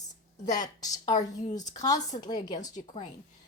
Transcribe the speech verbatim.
that are used constantly against Ukraine.